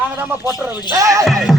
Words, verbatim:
நாங்க தான் போட்டுற விடி